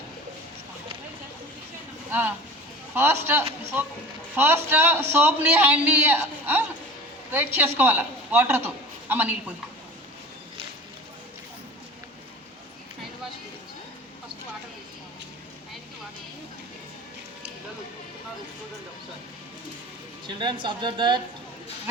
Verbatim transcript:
First soap first సోప్ని హ్యాండ్ని wait చేసుకోవాలా వాటర్తో. అమ్మ నీళ్ళు పోయి హ్యాండ్ వాష్ గురించి ఫస్ట్ వాటర్ తీసుకోవాలి. హ్యాండ్కి వాటర్. Children, observe that